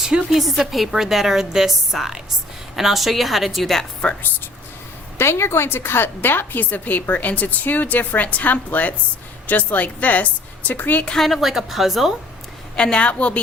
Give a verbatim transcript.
two pieces of paper that are this size. And I'll show you how to do that first. Then you're going to cut that piece of paper into two different templates, just like this, to create kind of like a puzzle. And that will be